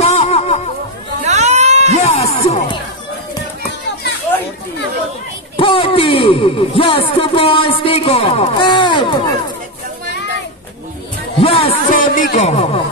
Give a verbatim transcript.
Yes. forty. Yes, two points, Nico. And yes, so Nico.